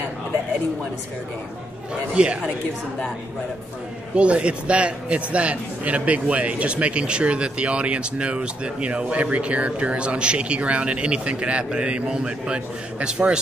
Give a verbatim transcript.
and that anyone is fair game. And it yeah. kind of gives them that right up front. Well, it's that it's that in a big way, yeah. just making sure that the audience knows that, you know, every character is on shaky ground and anything could happen at any moment. But as far as